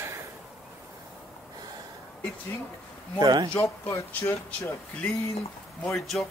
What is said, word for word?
More okay. job uh, church uh, clean, more job